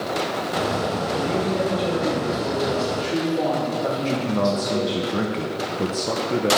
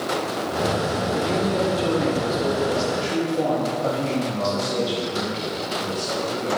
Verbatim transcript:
Tree form of meeting on stage. It's like